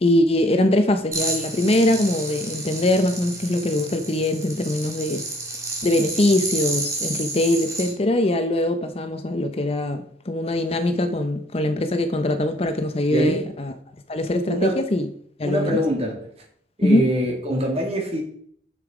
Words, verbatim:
Y eran tres fases. La, la primera, como de entender más o menos qué es lo que le gusta al cliente en términos de, de beneficios, en retail, etcétera. Y ya luego pasamos a lo que era como una dinámica con, con la empresa que contratamos para que nos ayude a establecer estrategias. Una, y una pregunta. Eh, con campaña de Fit,